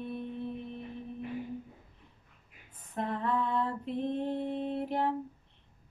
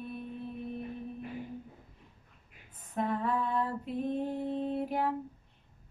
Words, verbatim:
സവീര്യം